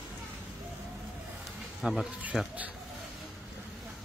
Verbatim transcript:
Ha bak şey yaptı.